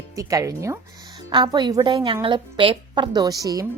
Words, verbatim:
എത്തിക്കഴിഞ്ഞു. അപ്പോൾ ഇവിടെ ഞങ്ങൾ പേപ്പർ ദോശയും